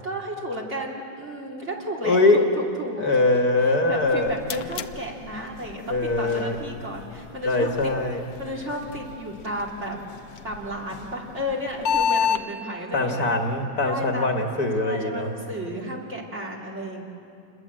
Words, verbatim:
ก็ให้ถูกแล้วกันอืมก็ถูกเลยถูกถูกแบบฟีลแบบเป็นเครื่องแกะนะอะไรอย่างเงี้ยต้องติดต่อเจ้าหน้าที่ก่อนมันจะชอบติดมันจะชอบติดอยู่ตามแบบตามร้านปะเออเนี่ยคือเวลาเดินผ่านตามชั้นตามชั้นวางหนังสืออะไรอย่างเงี้ยหนังสือห้ามแกะอ่านอะไร